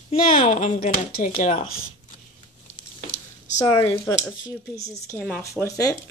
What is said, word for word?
Now I'm gonna take it off. Sorry, but a few pieces came off with it.